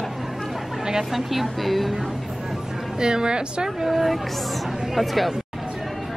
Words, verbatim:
I got some cute boots. And we're at Starbucks. Let's go.